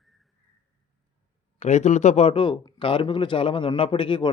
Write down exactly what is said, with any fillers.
రైతులతో పాటు కార్మికులు చాలామంది ఉన్నప్పటికీ కూడా